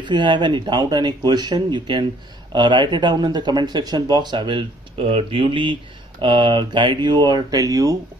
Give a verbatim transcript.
If you have any doubt, any question, you can uh, write it down in the comment section box. I will uh, duly uh, guide you or tell you